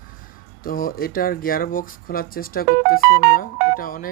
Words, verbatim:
তো এটার gear box খোলার চেষ্টা করতেছি আমরা। এটা অনেক